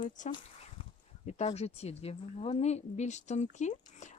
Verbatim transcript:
І також ці дві. Вони більш тонкі,